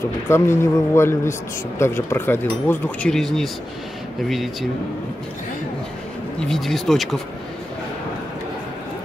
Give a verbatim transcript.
Чтобы камни не вываливались, чтобы также проходил воздух через низ, видите, в виде листочков.